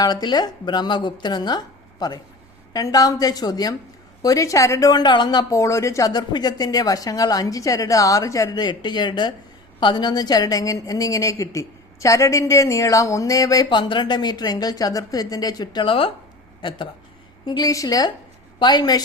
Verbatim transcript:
മലയാളത്തിൽ ബ്രഹ്മഗുപ്തൻ എന്ന് പറയും. രണ്ടാമത്തെ ചോദ്യം, ഒരു ചരട് കൊണ്ട് അളന്നപ്പോൾ ഒരു ചതുർഭുജത്തിന്റെ വശങ്ങൾ അഞ്ച് ചരട്, ആറ് ചരട്, എട്ട് ചരട്, പതിനൊന്ന് ചരട് എന്നിങ്ങനെ കിട്ടി. ചരടിന്റെ നീളം ഒന്നേ ബൈ പന്ത്രണ്ട് മീറ്റർ എങ്കിൽ ചതുർഭുജത്തിന്റെ ചുറ്റളവ് എത്ര? ഇംഗ്ലീഷില് വൈൽ